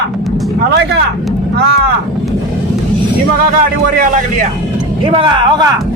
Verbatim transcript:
आलाय का? हा ही बघा गाडी वर यायला लागली. ही बघा हो का